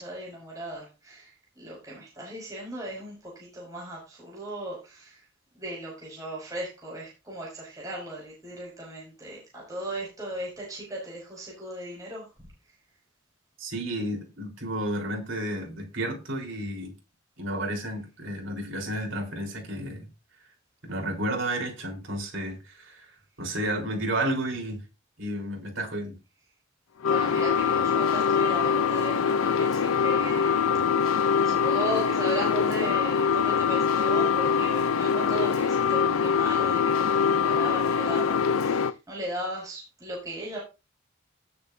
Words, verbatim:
de enamorada. Lo que me estás diciendo es un poquito más absurdo de lo que yo ofrezco, es como exagerarlo dire- directamente. A todo esto, ¿esta chica te dejó seco de dinero? Sí, tipo, de repente despierto y, y me aparecen eh, notificaciones de transferencias que, que no recuerdo haber hecho. Entonces, no sé, al- me tiró algo y, y me, me está jodiendo. Bueno, mira, tipo, yo acá estoy a borde de decirte que si vos sabrás dónde, dónde te persiguió, porque me ha contado que hiciste algo muy malo, de que no le pagabas, no le dabas, no le dabas lo que ella